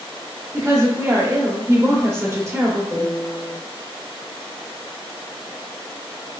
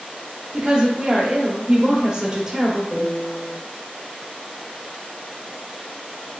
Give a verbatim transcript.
Because if we are ill, he won't have such a terrible cold.